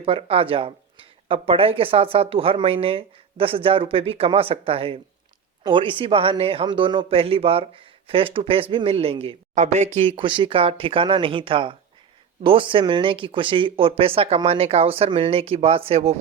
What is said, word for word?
पर आ जा। अब पढ़ाई के साथ साथ तू हर महीने दस हज़ार रुपये भी कमा सकता है और इसी बहाने हम दोनों पहली बार फेस टू फेस भी मिल लेंगे। अबे की खुशी का ठिकाना नहीं था। दोस्त से मिलने की खुशी और पैसा कमाने का अवसर मिलने की बात से वो